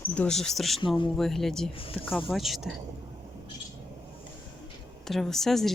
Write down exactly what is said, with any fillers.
Дуже в страшному вигляді. Така, бачите? Треба все зрізати.